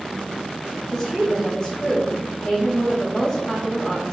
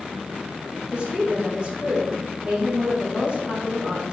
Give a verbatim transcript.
His treatment of his crew made him one of the most popular officers